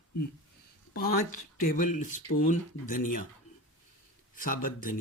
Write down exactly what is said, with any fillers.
पाँच table spoon धनिया, साबुत धनिया।